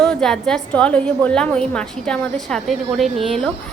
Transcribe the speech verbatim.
যার যার স্টল, ওই যে বললাম ওই মাসিটা আমাদের সাথে করে নিয়ে এলো।